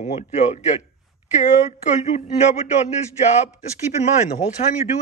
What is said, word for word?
I want y'all to get scared because you've never done this job. Just keep in mind, the whole time you're doing